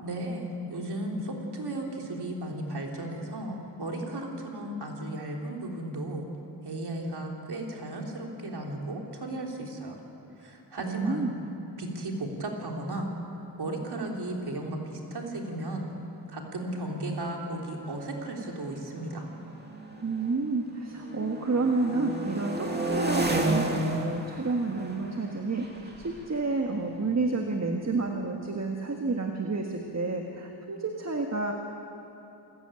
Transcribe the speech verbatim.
네, 요즘 소프트웨어 기술이 많이 발전해서 머리카락처럼 아주 얇은 부분도 에이아이가 꽤 자연스럽게 나누고 처리할 수 있어요. 하지만 빛이 복잡하거나 머리카락이 배경과 비슷한 색이면 가끔 경계가 보기 어색할 수도 있습니다. 음, 어, 그러면은 내가 소프트웨어 렌즈로 촬영한 사진이 실제 어, 물리적인 렌즈만으로 찍은 사진이랑 비교했을 때 품질 차이가